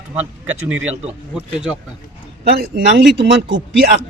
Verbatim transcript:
Tuman कचुनिरियang to. Hut ke jok na. Nangli tuman kopi ak